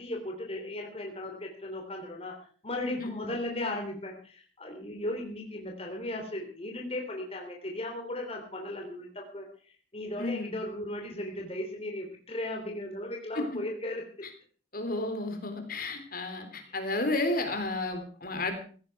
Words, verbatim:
டீய போட்டு ரெ எனக்கும் என் கணவருக்கும் எடுத்துட்டு வந்து உட்காந்துருவேனா, மறுபடியும் முதல்லருந்தே ஆரம்பிப்பேன். ஐய்யய்யோ! இன்னைக்கு இந்த தலைமை ஆசிரியர் வேணுன்ட்டே பண்ணிட்டாங்களே! தெரியாம கூட நான் பண்ணல அந்த ஒரு தப்பு. நீ இதோட ம். என்கிட்ட ஒரு நூறு வாட்டி சொல்லிட்ட. தயவு செஞ்சு என்னைய விட்டுறேன் அப்படிங்கிற நிலைமைக்குலாம் போயிருக்காரு. ஓ! அ அதாவது அ அட்